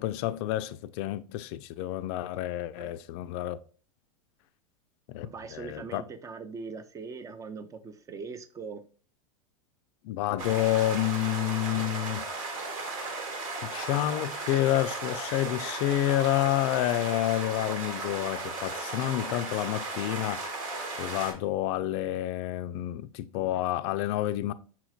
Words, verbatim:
pensato adesso, effettivamente sì, ci devo andare, ci devo andare E eh, vai eh, solitamente va- tardi la sera, quando è un po' più fresco. vado, mm, diciamo che verso le sei di sera è l'orario migliore che faccio, se no ogni tanto la mattina vado alle, mm, tipo a- alle nove di mattina,